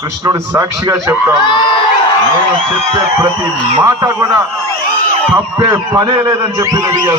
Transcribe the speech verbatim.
కృష్ణుడు సాక్షిగా చెప్తా ఉన్నా, నేను చెప్పే ప్రతి మాట కూడా తప్పే పనే లేదని చెప్పి